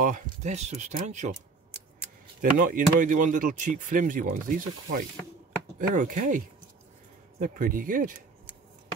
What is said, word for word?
Oh, they're substantial. They're not, you know, the one little cheap flimsy ones. These are quite, they're okay. They're pretty good.